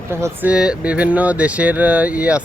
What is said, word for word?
এটা হচ্ছে বিভিন্ন দেশের ই আছে।